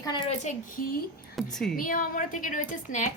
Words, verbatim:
এখানে রয়েছে ঘি, মিয়া আমরা থেকে রয়েছে স্ন্যাক্স,